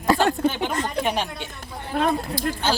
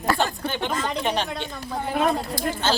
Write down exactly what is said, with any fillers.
subscriber ಮುಖ್ಯ ನನಗೆ.